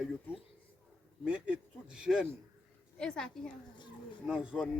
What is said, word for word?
tout mais et toute jeune et ça qui dans zone